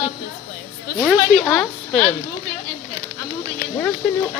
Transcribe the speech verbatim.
love this place. This Where's the Aspen? I'm moving in here. I'm moving in Where's here. the new